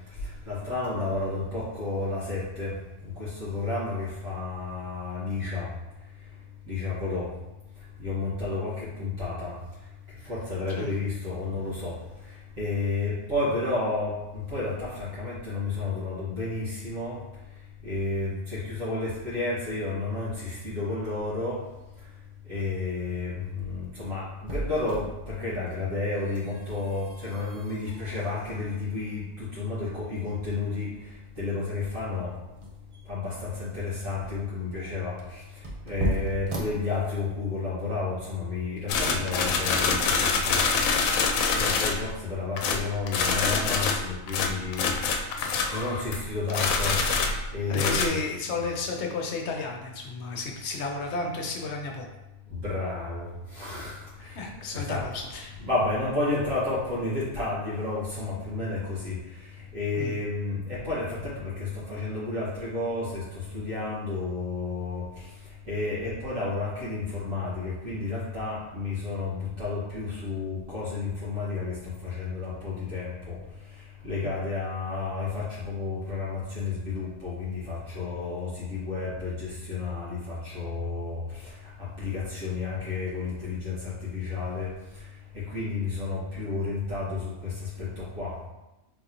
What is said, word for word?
L'altro anno ho lavorato un po' con la sette, con questo programma che fa Licia, Licia Codò. Gli ho montato qualche puntata, che forse avrete visto o non lo so. E poi però, poi in realtà francamente non mi sono trovato benissimo, e si è chiusa quell'esperienza, io non ho insistito con loro. E, insomma, loro per carità gradevoli, molto, cioè non, non mi dispiaceva anche per i tipi, tutto sommato i contenuti delle cose che fanno abbastanza interessanti, comunque mi piaceva. Eh, pure gli altri con cui collaboravo, insomma, mi in realtà mi forse per la parte economica, quindi non ho insistito tanto. E... Sì, sono le solite cose italiane, insomma, si, si lavora tanto e si guadagna poco. Bravo. Eh, santa cosa. Vabbè, non voglio entrare troppo nei dettagli, però insomma più o meno è così. E, mm. e poi nel frattempo, perché sto facendo pure altre cose, sto studiando e, e poi lavoro anche di informatica, e quindi in realtà mi sono buttato più su cose di informatica che sto facendo da un po' di tempo, legate a, faccio proprio programmazione e sviluppo, quindi faccio siti web gestionali, faccio applicazioni anche con l'intelligenza artificiale, e quindi mi sono più orientato su questo aspetto qua.